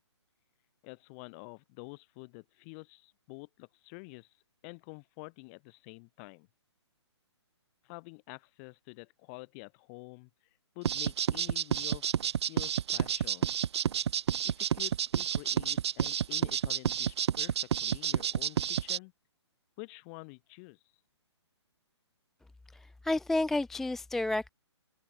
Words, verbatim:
It's one of those food that feels both luxurious and comforting at the same time. Having access to that quality at home would make any meal feel special. If you could recreate an, any Italian dish perfectly in your own kitchen, which one would you choose? I think I choose to